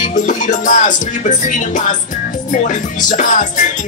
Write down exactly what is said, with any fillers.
Believe the lies, read between the lines. More than meets your eyes.